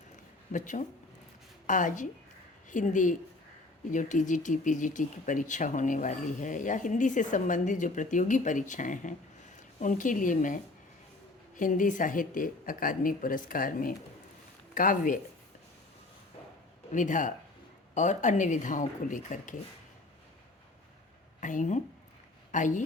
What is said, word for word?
बच्चों, आज हिंदी जो टीजीटी पीजीटी की परीक्षा होने वाली है या हिंदी से संबंधित जो प्रतियोगी परीक्षाएं हैं उनके लिए मैं हिंदी साहित्य अकादमी पुरस्कार में काव्य विधा और अन्य विधाओं को लेकर के आई हूँ। आइए